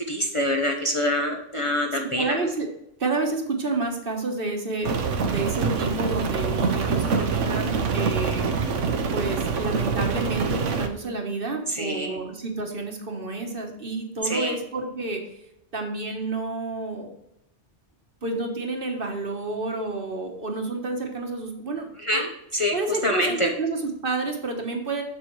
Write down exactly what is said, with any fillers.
triste, de verdad, que eso da da da Cada pena. vez cada vez se escuchan más casos de ese de ese tipo donde los niños terminan, eh, pues, lamentablemente quitándose la vida por Sí, situaciones como esas. Y todo es sí, porque también no, pues, no tienen el valor o o no son tan cercanos a sus bueno, ujú, sí, puede ser que no sean cercanos justamente. a sus padres, pero también puede